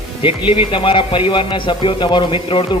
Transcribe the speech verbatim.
જેટલી બી તમારા પરિવારના સભ્યો, તમારું મિત્ર વર્તુળ